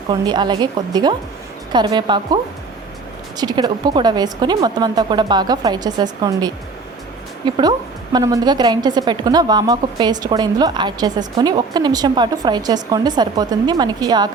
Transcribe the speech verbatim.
వేసుకోండి. అలాగే కొద్దిగా కరివేపాకు, చిటికెడు ఉప్పు కూడా వేసుకొని మొత్తం అంతా కూడా బాగా ఫ్రై చేసేసుకోండి. ఇప్పుడు మనం ముందుగా గ్రైండ్ చేసి పెట్టుకున్న వామాకు పేస్ట్ కూడా ఇందులో యాడ్ చేసేసుకొని ఒక్క నిమిషం పాటు ఫ్రై చేసుకోండి, సరిపోతుంది. మనకి